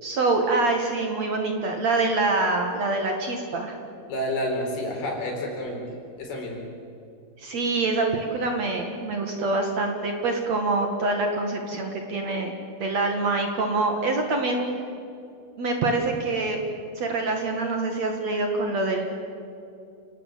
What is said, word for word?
So, ay, sí, muy bonita. La de la, la de la chispa. La del alma, sí, ajá, exactamente. Esa misma. Sí, esa película me, me gustó bastante, pues como toda la concepción que tiene del alma y como eso también me parece que se relaciona, no sé si has leído con lo del